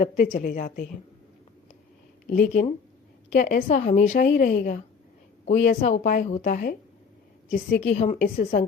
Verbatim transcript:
दबते चले जाते हैं। लेकिन क्या ऐसा हमेशा ही रहेगा? कोई ऐसा उपाय होता है जिससे कि हम इस